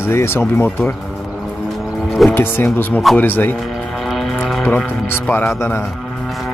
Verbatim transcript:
Esse é um bimotor, aquecendo os motores aí, pronto, disparada na